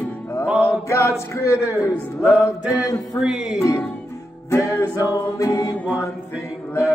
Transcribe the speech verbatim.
All God's critters loved and free. There's only one thing left.